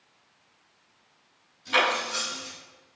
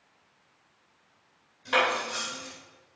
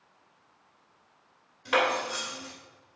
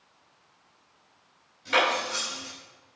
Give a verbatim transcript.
(no speech)